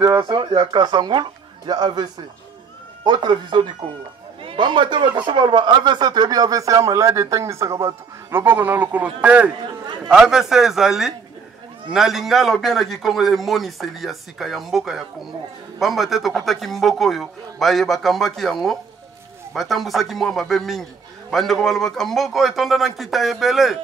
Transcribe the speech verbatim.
Fédération, il y a Kassangoul, il y a A V C. Autre vision du Congo. Bamba te ba so ba A V C to bi A V C ya malade teng misaka batu. Loboko na lokolo te. A V C ezali na lingala bien na Congo le moniseli ya sika ya mboka ya Congo. Bamba te to kutaki mboko yo baye bakambaki yango batambusaki mwa mabe mingi. Bande ko balobaka mboko etonda na nkita ebele.